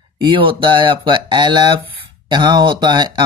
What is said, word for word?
ये होता है आपका एल एफ, यहाँ होता है